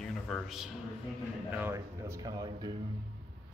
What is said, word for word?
universe. You know, like that's kind of like Doom.